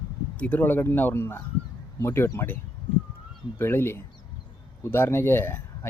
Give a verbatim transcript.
ಇದರೊಳಗಡೆ ಅವ್ರನ್ನ ಮೋಟಿವೇಟ್ ಮಾಡಿ ಬೆಳೀಲಿ. ಉದಾಹರಣೆಗೆ